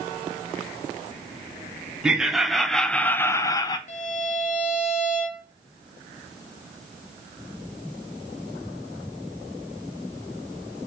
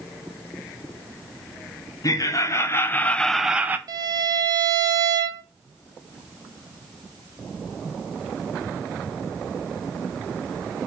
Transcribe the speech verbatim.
(no speech)